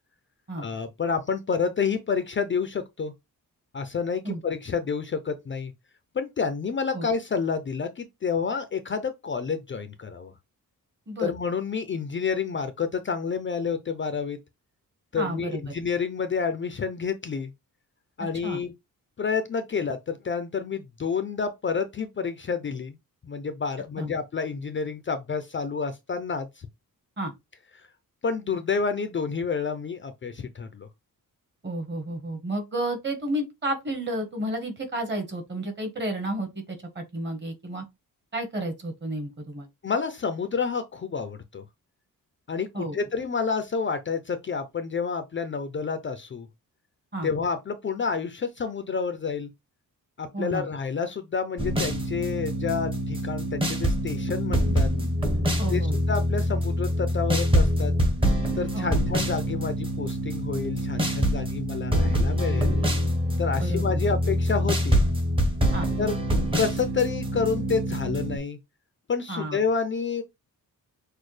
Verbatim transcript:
हां. अ, पण आपण परतही परीक्षा देऊ शकतो. असं नाही की हं. परीक्षा देऊ शकत नाही. पण त्यांनी मला हो. काय सल्ला दिला, की तेव्हा एखादं कॉलेज जॉइन करावं. तर बरं. म्हणून मी इंजिनिअरिंग मार्क तर चांगले मिळाले होते बारावीत. तर हां, मी बरोबर. इंजिनिअरिंगमध्ये ॲडमिशन घेतली अच्छा. आणि प्रयत्न केला. तर त्यानंतर मी दोनदा परत ही परीक्षा दिली. म्हणजे बारा अच्छा. म्हणजे आपला इंजिनिअरिंगचा अभ्यास चालू असतानाच. हां. पण दुर्दैवाने दोन्ही वेळेला मी अपयशी ठरलो. हो, हो, हो, हो. मग अ, ते तुम्ही का फील्ड तुम्हाला तिथे का जायचं होतं? म्हणजे काही प्रेरणा होती त्याच्या पाठीमागे किंवा काय करायचं होतं नेमकं तुम्हाला? मला समुद्र हा खूप आवडतो आणि हो. कुठेतरी मला असं वाटायचं, की आपण जेव्हा आपल्या नौदलात असू, हां. तेव्हा आपलं पूर्ण आयुष्यच समुद्रावर जाईल. हो आपल्याला ना. राहायला सुद्धा म्हणजे त्यांचे ज्या ठिकाण त्यांचे जे स्टेशन म्हणतात, हो, ते हो. सुद्धा आपल्या समुद्र तटावरच असतात. तर हो. छान-छान जागी माझी पोस्टिंग होईल, छान-छान जागी मला राहायला मिळेल. तर अशी बरोबर. माझी अपेक्षा होती. हां. तर कसं तरी करून ते झालं नाही. पण हां. सुदैवाने